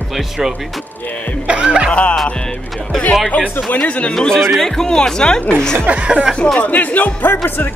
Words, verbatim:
Place trophy. Yeah, here we go. Yeah, here we go. You can't post the winners and the losers, man. Come on, son. There's no purpose to the